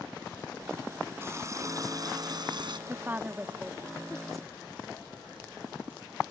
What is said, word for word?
Her father whispered, "Just